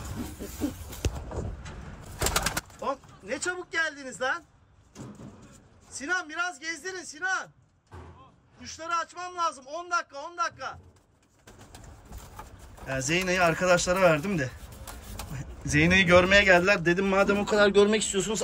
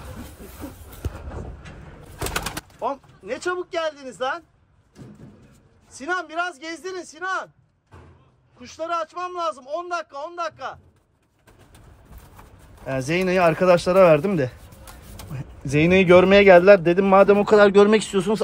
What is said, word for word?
Oğlum ne çabuk geldiniz lan. Sinan biraz gezdirin Sinan. Kuşları açmam lazım. on dakika on dakika. Ya Zeyno'yu arkadaşlara verdim de. Zeyno'yu görmeye geldiler. Dedim madem o kadar görmek istiyorsunuz